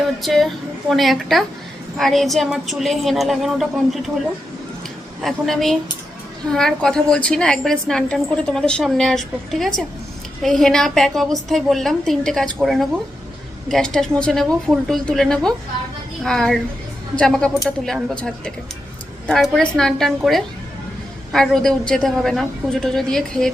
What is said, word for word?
হচ্ছে পৌনে একটা। আর এই যে আমার চুলে হেনা লাগানোটা কমপ্লিট হলো। এখন আমি আর কথা বলছি না, একবারে স্নান টান করে তোমাদের সামনে আসবো, ঠিক আছে? এই হেনা প্যাক অবস্থায় বললাম তিনটে কাজ করে নেবো, গ্যাস ট্যাস মুছে নেবো, ফুল টুল তুলে নেবো, আর জামা কাপড়টা তুলে আনবো ছাদ থেকে। তারপরে স্নান টান করে আর রোদে উঠ যেতে হবে না, পুজো টুজো দিয়ে খেয়ে